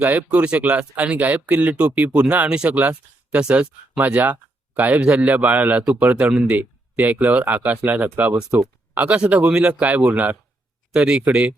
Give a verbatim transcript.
गायब करू शकलास आणि गायब केलेली टोपी पुन्हा आणू शकलास, तसंच माझ्या गायब झालेल्या बाळाला तू परत आणून दे. ते ऐकल्यावर आकाशला धक्का बसतो. आकाश आता भूमीला काय बोलणार. तर इकडे